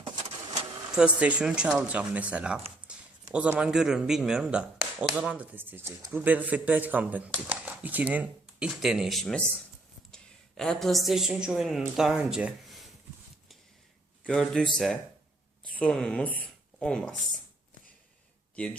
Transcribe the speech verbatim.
PlayStation üç alacağım mesela. O zaman görürüm bilmiyorum da. O zaman da test edeceğiz. Bu Battlefield Bad Company iki'nin ilk deneyişimiz. Eğer PlayStation üç oyununu daha önce gördüyse sorunumuz olmaz diye